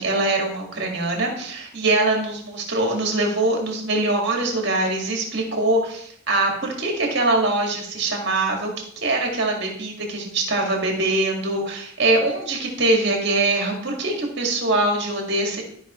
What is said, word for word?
ela era uma ucraniana e ela nos mostrou, nos levou nos melhores lugares, explicou a, por que, que aquela loja se chamava, o que, que era aquela bebida que a gente estava bebendo, é, onde que teve a guerra, por que, que o pessoal de Odessa